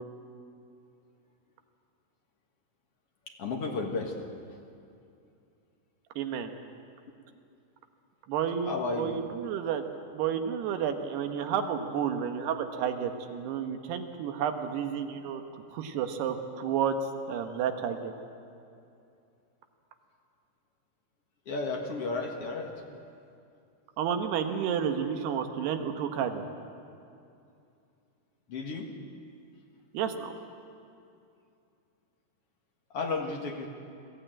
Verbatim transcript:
I'm hoping for the best. Amen. But you, How are but you you? do know that, but you do know that when you have a goal, when you have a target, you know, you tend to have the reason, you know, to push yourself towards um, that target. Yeah, yeah, true. You're right. You're right. Um, I mean, my New Year resolution was to learn AutoCAD. Did you? Yes, now. How long did it take you?